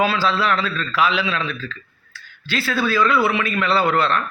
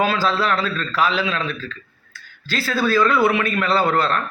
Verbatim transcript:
Performance அதுதான் நடந்துட்டு இருக்கு, காலிலேருந்து நடந்துட்டு இருக்கு. விஜய் சேதுபதி அவர்கள் ஒரு மணிக்கு மேலே தான் வருவாராம்.